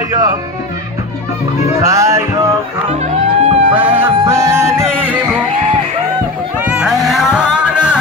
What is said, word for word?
Sayo